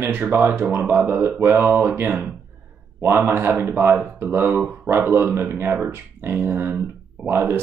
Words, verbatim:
miniature bike? Do I want to buy above it? Well, again, why am I having to buy below, right below the moving average? And why this